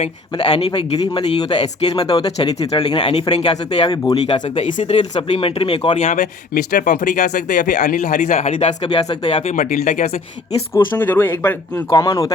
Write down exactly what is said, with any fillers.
मतलब एनीफाइन गिरी मतलब ये होता है, एसकेज मतलब होता है चलित चित्र लिखना, एनीफ्रेन कह सकते हैं या फिर बोली कह सकते हैं। इसी तरह सप्लीमेंट्री में एक और यहाँ पे मिस्टर पंफरी कह सकते हैं या फिर अनिल हरिदास का भी आ सकता है या फिर मटिल्डा कह सकते हैं। इस क्वेश्चन को जरूर एक बार कॉमन होता है